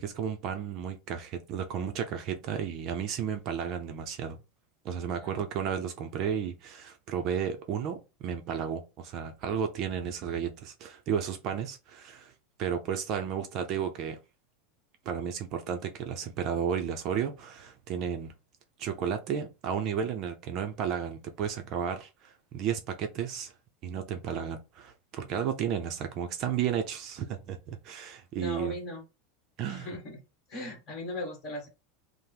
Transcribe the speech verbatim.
que es como un pan muy cajeta, con mucha cajeta y a mí sí me empalagan demasiado. O sea, se me acuerdo que una vez los compré y probé uno, me empalagó. O sea, algo tienen esas galletas, digo, esos panes, pero por eso también me gusta, te digo que para mí es importante que las Emperador y las Oreo tienen chocolate a un nivel en el que no empalagan. Te puedes acabar diez paquetes y no te empalagan. Porque algo tienen, hasta como que están bien hechos. No, a Y mí no. A mí no me gustan las